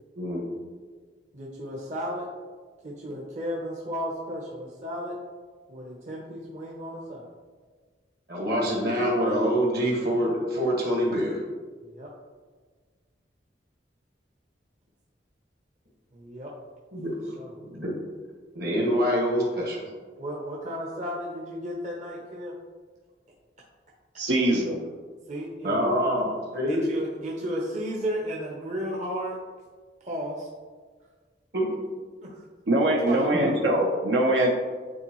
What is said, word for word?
Mm. Get you a salad. Get you a Kevin Swall special, a salad with a ten-piece wing on the side. And wash it down with an O G four twenty beer. Yep. Yep. The N Y O special. What what kind of salad did you get that night, Kev? Caesar. See? Oh, get you get you a Caesar and a grilled hard pause. No, no ancho. No ancho.